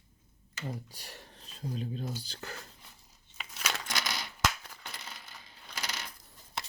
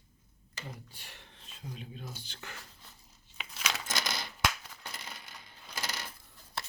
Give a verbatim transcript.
Evet. Şöyle birazcık